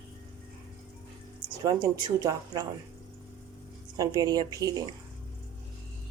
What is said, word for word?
I don't want them too dark brown. It's not very appealing.